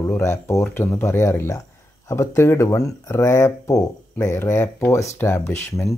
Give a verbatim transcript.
ഉള്ളൂ, റാപ്പോർട്ട് എന്ന് പറയാറില്ല. അപ്പോൾ തേർഡ് വൺ റാപ്പോ അല്ലേ, റാപ്പോ എസ്റ്റാബ്ലിഷ്മെൻറ്റ്